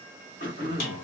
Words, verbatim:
(no speech)